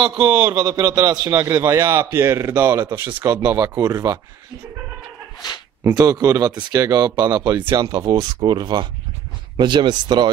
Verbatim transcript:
O kurwa, dopiero teraz się nagrywa. Ja pierdolę to wszystko od nowa, kurwa. No tu kurwa Tyskiego, pana policjanta wóz, kurwa. Będziemy stroje.